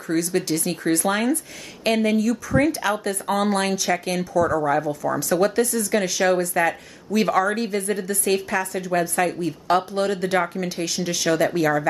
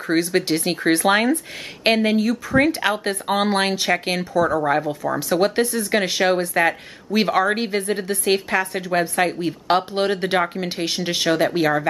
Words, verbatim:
cruise with Disney Cruise Lines. And then you print out this online check-in port arrival form. So what this is going to show is that we've already visited the Safe Passage website. We've uploaded the documentation to show that we are